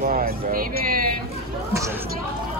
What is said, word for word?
Fine, bro. Steven.